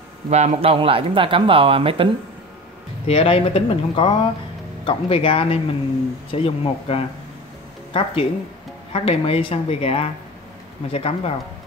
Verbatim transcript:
Và một đầu còn lại chúng ta cắm vào máy tính. Thì ở đây máy tính mình không có cổng Vega nên mình sẽ dùng một cáp chuyển H D M I sang Vega, mình sẽ cắm vào